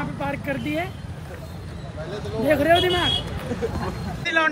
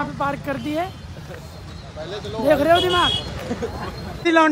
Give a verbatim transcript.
Park कर दी है, देख रहे हो दिमाग।